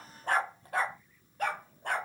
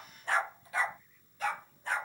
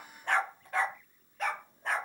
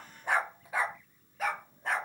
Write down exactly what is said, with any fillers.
(no speech)